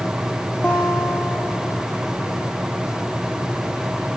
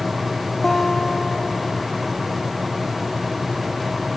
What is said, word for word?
(no speech)